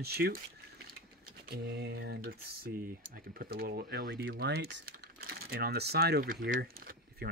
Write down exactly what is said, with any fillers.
shoot. And let's see, I can put the little L E D light. And on the side over here,